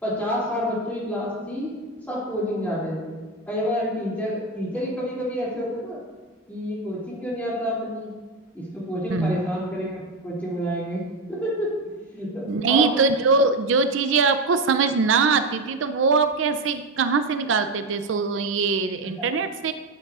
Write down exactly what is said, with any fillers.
पचास साठ बच्चों की क्लास थी, सब कोचिंग जाते थे। कई बार टीचर टीचर ही कभी कभी ऐसे होते ना कि ये कोचिंग क्यों नहीं आता अपनी, इसको कोचिंग हम्म। परेशान करेगा, कोचिंग बुलाएंगे। तो नहीं तो आप जो जो चीजें आपको समझ ना आती थी तो वो आप कैसे कहाँ से निकालते थे, सो ये इंटरनेट से?